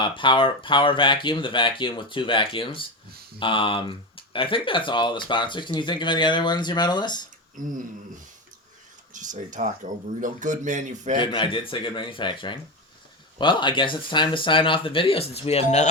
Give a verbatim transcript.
a power power vacuum, the vacuum with two vacuums. Um, I think that's all the sponsors. Can you think of any other ones, your medalists? Mm. Just say Taco Burrito. Good manufacturing. Good, I did say good manufacturing. Well, I guess it's time to sign off the video since we have no...